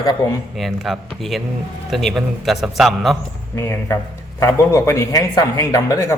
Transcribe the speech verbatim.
ครับผมเมียนครับที่เห็นตัวนี้มันกระซ้ำๆเนาะเมียนครับถามบนหัวปนี่แห้งซ้ำแห้งดำไปเลยครับ